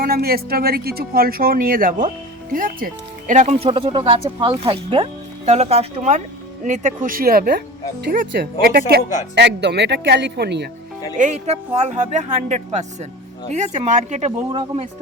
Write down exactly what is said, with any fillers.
এখন আমি স্ট্রবেরি কিছু ফল সহ নিয়ে যাব, ঠিক আছে? এরকম ছোট ছোট গাছে ফল থাকবে, তাহলে কাস্টমার নিতে খুশি হবে, ঠিক আছে? এটা একদম এটা ক্যালিফোর্নিয়া, এইটা ফল হবে হান্ড্রেড পার্সেন্ট, ঠিক আছে? মার্কেটে বহু রকম